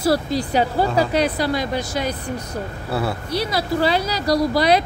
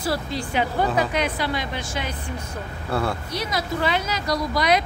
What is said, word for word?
пятьсот пятьдесят. Вот ага. такая самая большая семьсот. Ага. И натуральная голубая